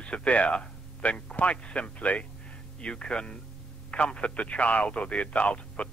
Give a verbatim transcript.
severe, then quite simply you can comfort the child or the adult, put